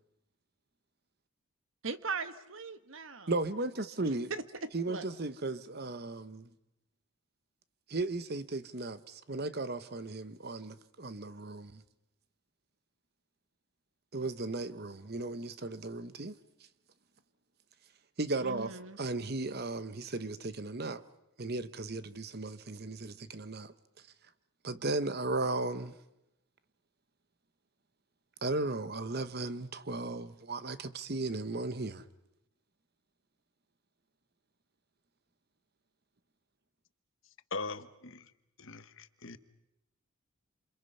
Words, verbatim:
He probably sleep now. No, he went to sleep. He went to sleep because um, he he said he takes naps. When I got off on him on the on the room, it was the night room. You know when you started the room, T? He got mm-hmm. off and he um, he said he was taking a nap. And he had because he had to do some other things, and he said he's taking a nap. But then around, I don't know, eleven, twelve, one, I kept seeing him on here. Uh,